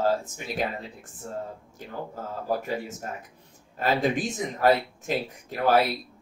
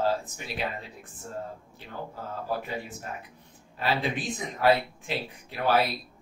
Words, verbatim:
uh, Spinning Analytics, uh, you know, uh, about twelve years back. And the reason I think, you know, I